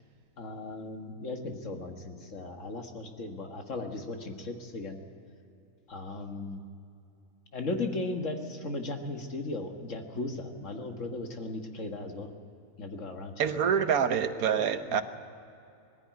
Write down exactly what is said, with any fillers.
Um, yeah, it's been so long since uh, I last watched it, but I felt like just watching clips again. Um, Another game that's from a Japanese studio, Yakuza. My little brother was telling me to play that as well. Never got around to I've it. heard about it, but